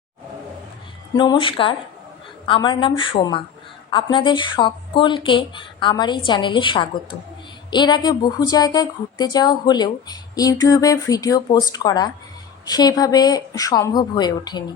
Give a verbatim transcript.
নমস্কার, আমার নাম সোমা। আপনাদের সকলকে আমার এই চ্যানেলে স্বাগত। এর আগে বহু জায়গায় ঘুরতে যাওয়া হলেও ইউটিউবে ভিডিও পোস্ট করা সেইভাবে সম্ভব হয়ে ওঠেনি।